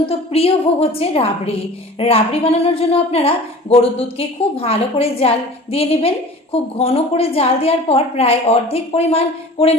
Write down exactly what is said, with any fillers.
তো প্রিয় ভোগ হচ্ছে রাবড়ি। রাবড়ি বানানোর জন্য আপনারা গরুর দুধকে খুব ভালো করে জাল দিয়ে নেবেন। খুব ঘন করে জাল দেওয়ার পর প্রায় অর্ধেক পরিমাণ করে